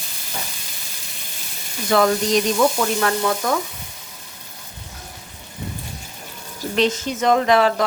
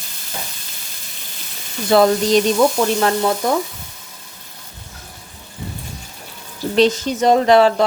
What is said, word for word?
জল দিয়ে দিব পরিমাণ মতো, বেশি জল দেওয়ার